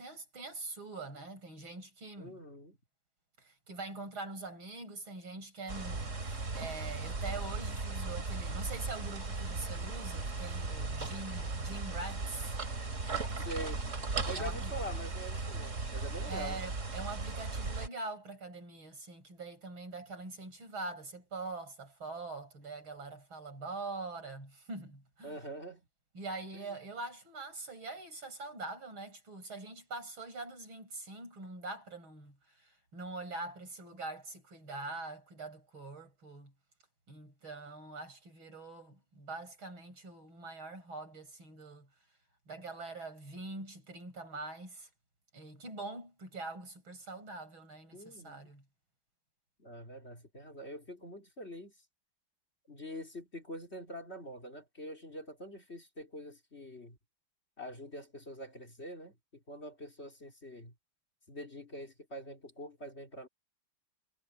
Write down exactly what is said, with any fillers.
tem, a- tem a sua, né? Tem gente que, Uhum. que vai encontrar nos amigos, tem gente que é, é, eu até hoje fiz o- aquele. Não sei se é o grupo que você usa, que tem o Gym, Gym Rats. Sim. Eu É já um, ouvi falar, mas não é isso não. Mas é bem legal. é, é um aplicativo legal para academia, assim, que daí também dá aquela incentivada. Você posta foto, daí a galera fala, bora. Aham. E aí eu acho massa. E é isso, é saudável, né? Tipo, se a gente passou já dos vinte e cinco, não dá pra não, não olhar para esse lugar de se cuidar, cuidar do corpo. Então, acho que virou basicamente o maior hobby, assim, do, da galera vinte, trinta a mais. E que bom, porque é algo super saudável, né? E Uhum. necessário. Não, é verdade, você tem razão. Eu fico muito feliz de esse tipo de coisa ter entrado na moda, né? Porque hoje em dia tá tão difícil ter coisas que ajudem as pessoas a crescer, né? E quando a pessoa assim se, se dedica a isso que faz bem pro corpo, faz bem pra